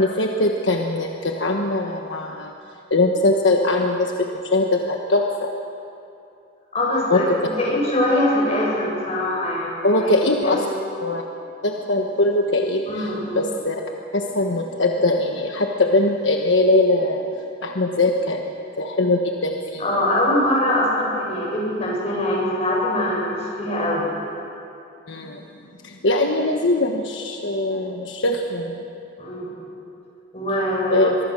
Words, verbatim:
اللي فاتت كان كانت عاملة مع اللي هو مسلسل أعلى نسبة مشاهدة كان تحفة. آه بس برضه كان كئيب شوية في الآخر بصراحة يعني هو كئيب أصلًا، هو المسلسل كلّه كئيب، إمم. بس حاسة إنه اتأدى يعني حتى بنت اللي هي ليلى أحمد زاهر كانت حلوة جدًا فيه. آه، أول مرّة أصلًا كان يعجبني تمثيلها يعني في العادي ما ما ليش فيها أوي. إمم، لأ هي لذيذة مش مش رخمة يعني. إمم، و آآ